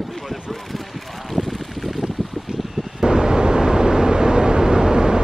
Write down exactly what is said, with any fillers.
(no speech)